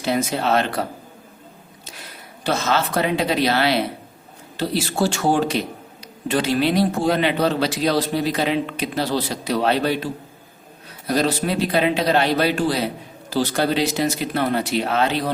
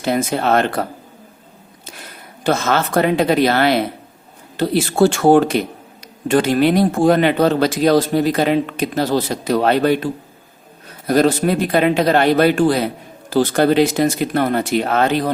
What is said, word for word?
Distance है are का। तो हाफ करंट अगर यहाँ है तो इसको छोड़ के जो रिमेनिंग पूरा नेटवर्क बच गया उसमें भी करंट कितना सोच सकते हो, आई बाई टू। अगर उसमें भी करंट अगर आई बाई टू है तो उसका भी रेजिस्टेंस कितना होना चाहिए, आर ही होना